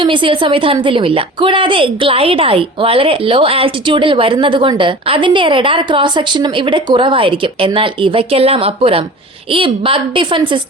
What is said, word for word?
Missile സംവിധാനത്തിലുമില്ല. കൂടാതെ ഗ്ലൈഡായി വളരെ law ആൾട്ടിറ്റ്യൂഡിൽ വരുന്നതുകൊണ്ട് അതിന്റെ റഡാർ ക്രോസ് സെക്ഷനും ഇവിടെ കുറവായിരിക്കും. എന്നാൽ ഇവയ്ക്കെല്ലാം അപ്പുറം ഈ ബഗ് ഡിഫൻസ് സിസ്റ്റം